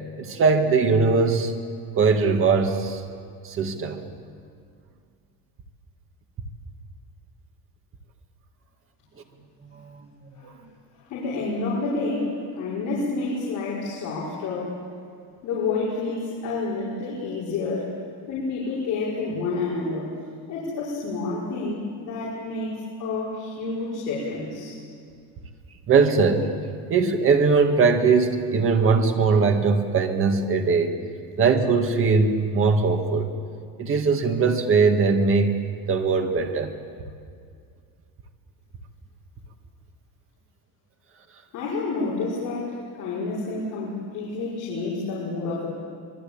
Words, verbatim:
It's like the universe quiet rewards system. At the end of the day, kindness makes life softer. The world feels a little easier when people care for one another. It's a small thing that makes a huge difference. Well said. If everyone practiced even one small act of kindness a day, life would feel more hopeful. It is the simplest way that make the world better. I have noticed that kindness can completely change the mood of